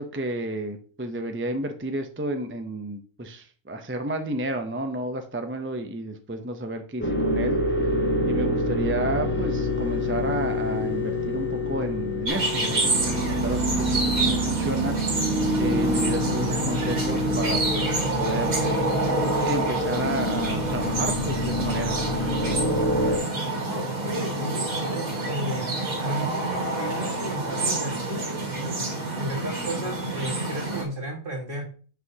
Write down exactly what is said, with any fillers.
que pues debería invertir esto en, en pues hacer más dinero, ¿no? No gastármelo y, y después no saber qué hice con él. Y me gustaría pues comenzar a, a invertir un poco en, en eso. Ahora sí que si, si funciona, eh, sería después de consejos para poder empezar a, a trabajar pues, de esa manera. ¿Qué otras cosas eh, quieres comenzar a emprender?